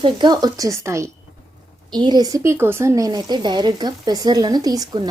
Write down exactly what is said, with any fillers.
పర్ఫెక్ట్గా వచ్చేస్తాయి. ఈ రెసిపీ కోసం నేనైతే డైరెక్ట్గా పెసర్లను తీసుకున్నాను.